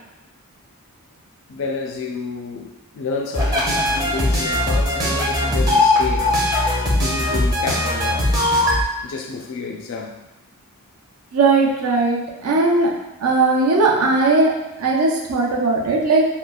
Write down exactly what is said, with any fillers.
Whereas you learn something from those networks and what is the mistake you need to capitalize just before your exam. Right, right. And uh, you know, I I just thought about it. Like